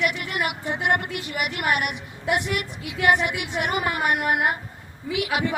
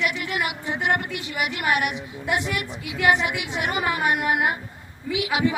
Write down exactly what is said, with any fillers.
त्याचे जनक छत्रपती शिवाजी महाराज तसेच इतिहासातील सर्व महामानवांना मी अभिवादन